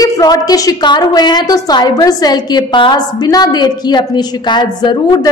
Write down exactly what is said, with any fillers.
fraud के शिकार हुए हैं तो साइबर सेल के पास बिना देर किए अपनी शिकायत जरूर